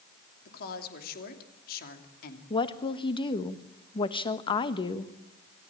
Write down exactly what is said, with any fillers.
The claws were short, sharp, and... What will he do? What shall I do?